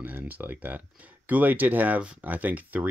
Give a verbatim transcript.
end like that. Goulet did have, I think, three